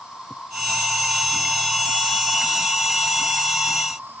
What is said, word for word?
(no speech)